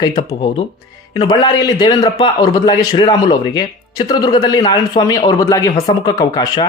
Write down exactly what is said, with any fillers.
ಕೈತಪ್ಪಬಹುದು. ಇನ್ನು ಬಳ್ಳಾರಿಯಲ್ಲಿ ದೇವೇಂದ್ರಪ್ಪ ಅವ್ರ ಬದಲಾಗಿ ಶ್ರೀರಾಮುಲು ಅವರಿಗೆ, ಚಿತ್ರದುರ್ಗದಲ್ಲಿ ನಾರಾಯಣಸ್ವಾಮಿ ಅವ್ರ ಬದಲಾಗಿ ಹೊಸಮುಖಕ್ಕೆ ಅವಕಾಶ,